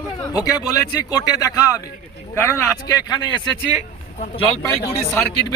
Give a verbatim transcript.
ওকে বলেছি কোর্টে দেখা হবে, কারণ আজকে এখানে এসেছি জলপাইগুড়ি সার্কিট